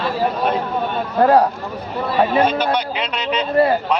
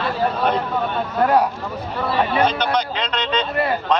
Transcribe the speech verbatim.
ಕೇಳ್ರಿ